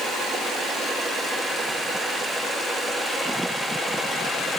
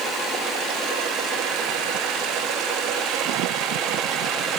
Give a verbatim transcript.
(no speech)